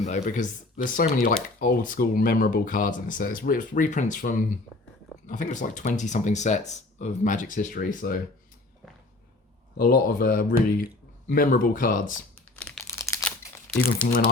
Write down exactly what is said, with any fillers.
though, because there's so many like old school memorable cards in this set. It's, re it's reprints from, I think it's like twenty something sets of Magic's history, so a lot of uh, really memorable cards, even from when I